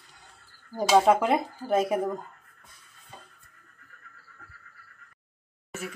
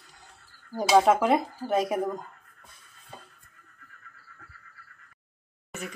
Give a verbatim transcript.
বাটা করে রেখে দেবো।